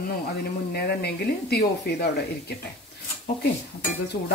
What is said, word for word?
അതിന് മുന്നേ തന്നെങ്കിൽ തീ ഓഫ് ചെയ്ത് അവിടെ ഇരിക്കട്ടെ. ഓക്കെ, അപ്പോൾ ഇത് ചൂടാ